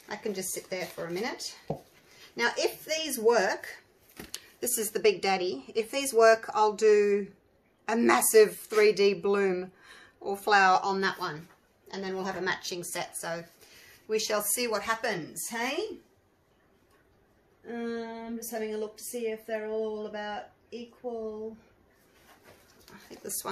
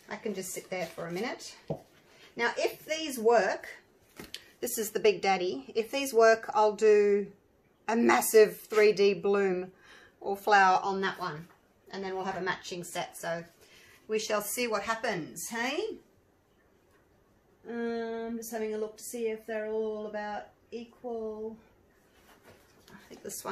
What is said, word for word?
That can just sit there for a minute. Now, if these work, this is the Big Daddy. If these work, I'll do a massive three D bloom or flower on that one. And then we'll have a matching set. So we shall see what happens, hey? Um, just having a look to see if they're all about equal. I think this one.